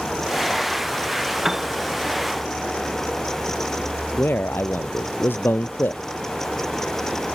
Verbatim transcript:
Where, I wondered, was Bone Cliff?